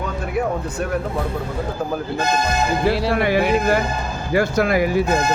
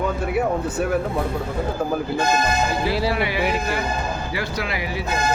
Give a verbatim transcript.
ಭಗವಂತನಿಗೆ ಒಂದು ಸೇವೆಯನ್ನು ಮಾಡಿಕೊಡ್ಬೇಕಂತ ತಮ್ಮಲ್ಲಿ ವಿನಂತಿ ಮಾಡ್ತಾರೆ. ಏನೇನು ಬೇಡಿಕೆ ದೇವಸ್ಥಾನ ಎಲ್ಲಿದೆ